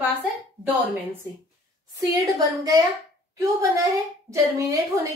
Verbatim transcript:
पास है dormancy. Seed बन गया, क्यों बना है? जर्मिनेट होने